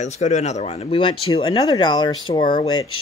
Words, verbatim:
Let's go to another one. We went to another dollar store, which